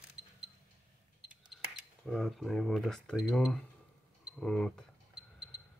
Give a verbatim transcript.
Аккуратно его достаем. Вот.